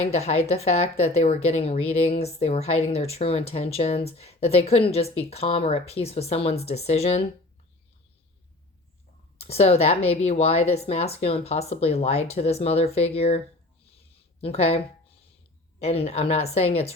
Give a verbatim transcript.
to hide the fact that they were getting readings, they were hiding their true intentions, that they couldn't just be calm or at peace with someone's decision. So that may be why this masculine possibly lied to this mother figure. Okay. And I'm not saying it's